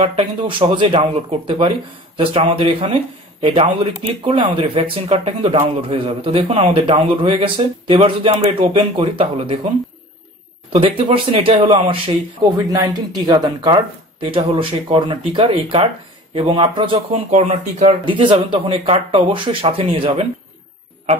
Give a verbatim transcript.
কার্ডটা কিন্তু সহজে ডাউনলোড করতে পারি। জাস্ট আমাদের এখানে এই ডাউনলোডে ক্লিক করলে আমাদের ভ্যাকসিন কার্ডটা কিন্তু ডাউনলোড হয়ে যাবে। তো দেখুন আমাদের ডাউনলোড হয়ে গেছে। এবার যদি আমরা এটা ওপেন করি তাহলে দেখুন, তো দেখতে পাচ্ছেন এটাই হলো আমার সেই কোভিড নাইন্টিন টিকাদান কার্ড। তো এটা হলো সেই করোনা টিকার এই কার্ড, এবং আপনারা যখন করোনা টিকার দিতে যাবেন তখন এই কার্ডটা অবশ্যই সাথে নিয়ে যাবেন।